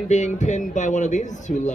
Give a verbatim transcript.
Being pinned by one of these two